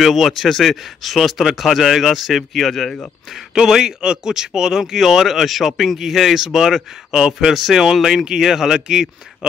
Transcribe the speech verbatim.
वो अच्छे से स्वस्थ रखा जाएगा, सेव किया जाएगा। तो भाई कुछ पौधों की और शॉपिंग की है इस बार, फिर से ऑनलाइन की है। हालांकि